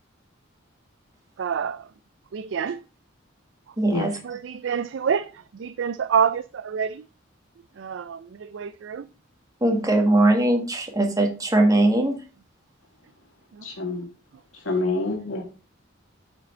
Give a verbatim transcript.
uh, weekend. Yes. We're deep into it, deep into August already, um, midway through. Good morning. Is it Tremaine? Tremaine, yeah.